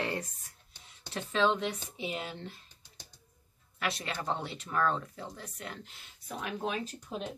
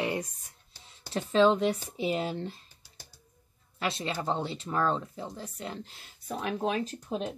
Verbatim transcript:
to fill this in. Actually, I have all day tomorrow to fill this in. So I'm going to put it